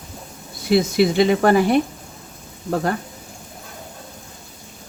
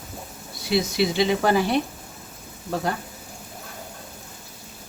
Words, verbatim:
शिज शिजलेले पण आहे बघा.